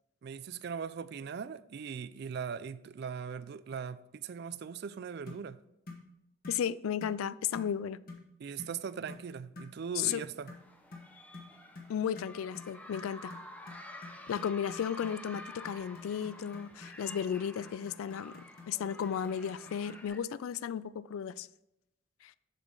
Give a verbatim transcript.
Me dices que no vas a opinar y, y la, y t- la, verdu- la pizza que más te gusta es una de verdura. Sí, me encanta, está muy buena. Y estás tan tranquila. Y tú, y ya Su- está. Muy tranquila estoy, me encanta. La combinación con el tomatito calientito, las verduritas que se están, a- están como a medio hacer. Me gusta cuando están un poco crudas.